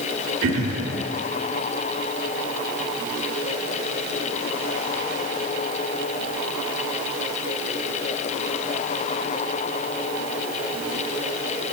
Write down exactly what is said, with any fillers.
(no speech)